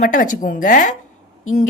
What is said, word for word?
மட்டும் வச்சுக்கோங்க. இங்க